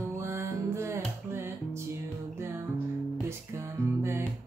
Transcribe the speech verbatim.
The one that let you down, please come back.